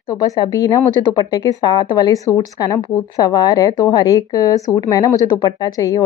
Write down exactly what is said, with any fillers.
तो बस अभी ना मुझे दुपट्टे के साथ वाले सूट्स का ना भूत सवार है, तो हर एक सूट में ना मुझे दुपट्टा चाहिए